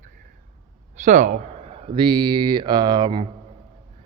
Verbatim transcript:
So the um,